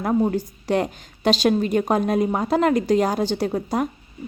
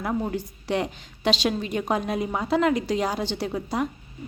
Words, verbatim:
ಮೂಡಿಸುತ್ತೆ. ದರ್ಶನ್ ವಿಡಿಯೋ ಕಾಲ್ನಲ್ಲಿ ಮಾತನಾಡಿದ್ದು ಯಾರ ಜೊತೆ ಗೊತ್ತಾ?